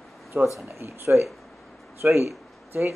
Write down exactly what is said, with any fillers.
做成了义。所以所以这